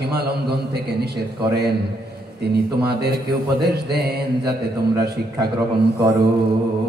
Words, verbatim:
সীমা লঙ্ঘন থেকে নিষেধ করেন। তিনি তোমাদেরকে উপদেশ দেন যাতে তোমরা শিক্ষা গ্রহণ করো।